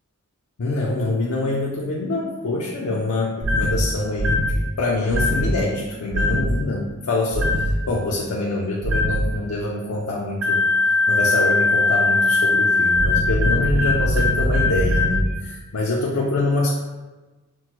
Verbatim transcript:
Não, não vi não, ainda tô vendo não. Poxa, é uma recomendação aí. Tipo, pra mim é um filme inédito. Ainda não vi não. Fala só. Bom, você também não viu, talvez não, não deva me contar muito. Não vai saber me contar muito sobre o filme, mas pelo nome a gente já consegue ter uma ideia, né? Mas eu tô procurando umas.